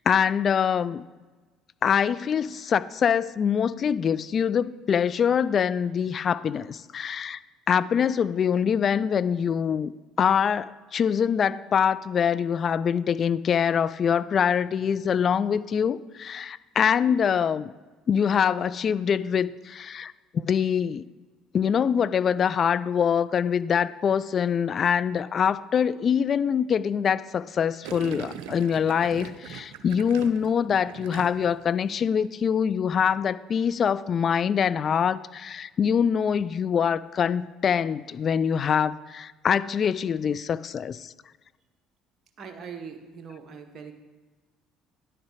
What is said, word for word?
And um, I feel success mostly gives you the pleasure than the happiness. Happiness would be only when when you are choosing that path where you have been taking care of your priorities along with you, and uh, you have achieved it with the, you know, whatever the hard work and with that person, and after even getting that successful in your life, you know that you have your connection with you, you have that peace of mind and heart, you know you are content when you have actually achieved this success. I, I, you know, I very